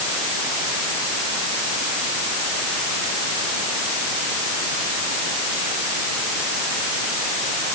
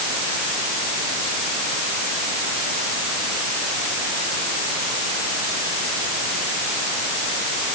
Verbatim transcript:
(no speech)